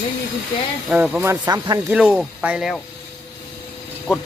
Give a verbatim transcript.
ไม่มีกุญแจเออประมาณ สามพัน กิโลไปแล้วกด